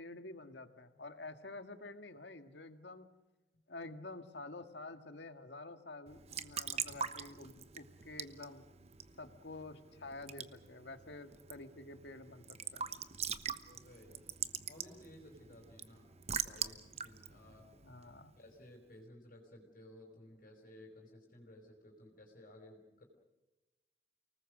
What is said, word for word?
पेड़ भी बन जाते हैं। और ऐसे वैसे पेड़ नहीं भाई, जो एकदम एकदम सालों साल चले, हजारों साल मतलब ऐसे ही उग के एकदम सबको छाया दे सके, वैसे तरीके के पेड़ बन सकते हैं। कैसे पेशेंस रख सकते हो तुम, कैसे कंसिस्टेंट रह सकते हो तुम, कैसे आगे